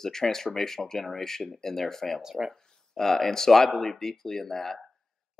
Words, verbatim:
a transformational generation in their family. Right. Uh, and so I believe deeply in that.